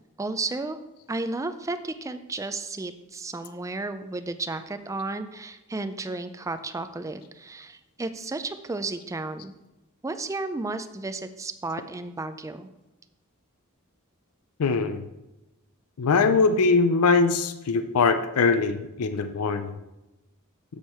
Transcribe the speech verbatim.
Also, I love that you can just sit somewhere with a jacket on and drink hot chocolate. It's such a cozy town. What's your must visit spot in Baguio? Hmm. Mine would be Mines View Park early in the morning.